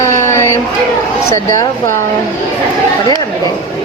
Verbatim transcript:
Hi! Sa Davao. Parehan ba?